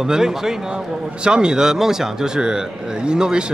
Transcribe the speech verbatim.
我们小米的梦想就是呃 innovation。